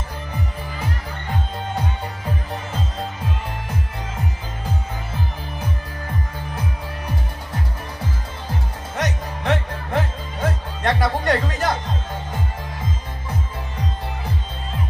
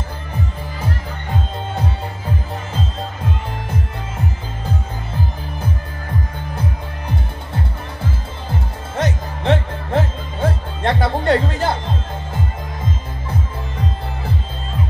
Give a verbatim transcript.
Hey, hey, hey, hey. Nhạc nào cũng nhảy quý vị nhá.